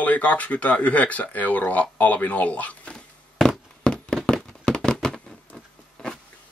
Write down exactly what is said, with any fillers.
Oli kaksikymmentäyhdeksän euroa alvi nolla.